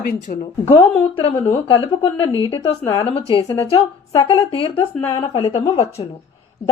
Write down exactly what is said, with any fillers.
లభించును. గోమూత్రమును కలుపుకున్న నీటితో స్నానము చేసినచో సకల తీర్థ స్నాన ఫలితము వచ్చును.